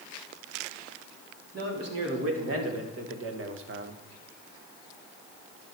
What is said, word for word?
No, it was near the wooden end of it that the dead man was found.